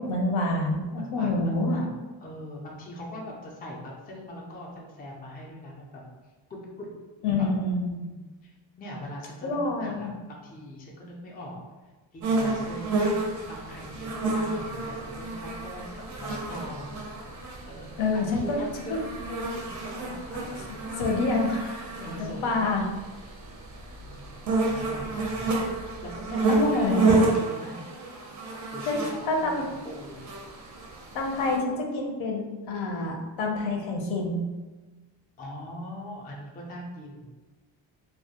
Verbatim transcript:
หวานหวานโอ้โหหวานๆมันเออบางทีเขาก็แบบจะใส่แบบเส้นมะละกอแซมๆมาให้ด้วยนะมันแบบกรุบกรุบอืมแบบอืมเนี่ยเวลาฉันจะอร่อยลดน้ำหนักอ่ะบางทีฉันก็นึกไม่ออกกินอะไรดีทำไข่เจียวก็ได้ใส่ข้าวโพดกับมะละกอเออฉันก็ฉันก็โซเดียมเออโซปลาเดียมแล้วก็ใส่โอ้โหไข่เจียวนะหรือฉัฉันนชอบตถ้าตำตำไทยฉันจะกินเป็นอ่าตำไทยไข่เค็ม อ๋ออันนี้ก็น่ากิน